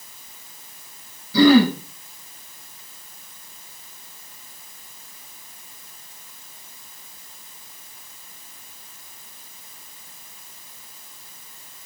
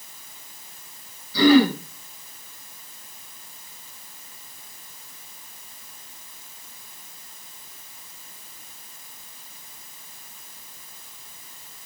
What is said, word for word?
(no speech)